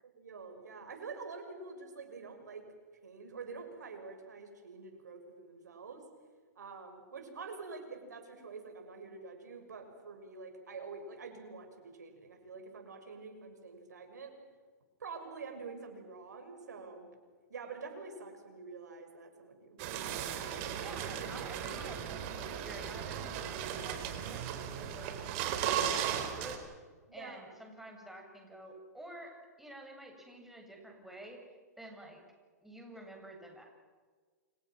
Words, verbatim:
Yo, yeah, I feel like a lot of people just like they don't like change or they don't prioritize change and growth within themselves. Um, which honestly, like if that's your choice, like I'm not here to judge you, but for me, like I always like I do want to be changing. I feel like if I'm not changing, if I'm staying stagnant, probably I'm doing something wrong. So yeah, but it definitely sucks when you realize that someone new. And sometimes that can go, or, you know, they might change in a different way than like you remembered them at.